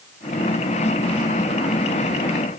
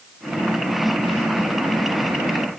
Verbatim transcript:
(no speech)